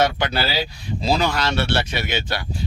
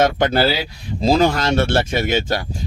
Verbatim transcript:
पडणार आहे म्हणून हा अंदाज लक्षात घ्यायचा.